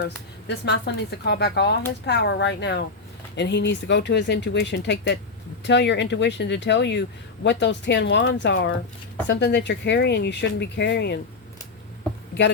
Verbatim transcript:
This masculine needs to call back all his power right now. And he needs to go to his intuition. Take that, tell your intuition to tell you what those ten wands are. Something that you're carrying you shouldn't be carrying.